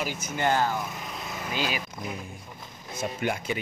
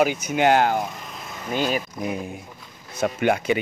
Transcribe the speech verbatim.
original. Nih, nih sebelah kiri